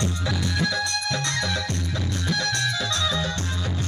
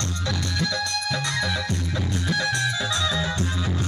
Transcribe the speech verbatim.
(no speech)